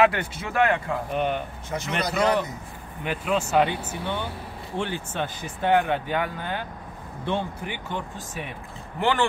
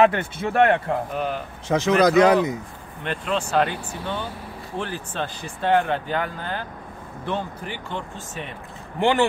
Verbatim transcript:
Адрес киҷода яка? Шашум радиальный. Метро Сарицыно, улица шестая радиальная, дом три, корпус семь.